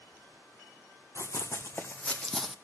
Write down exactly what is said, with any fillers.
(no speech)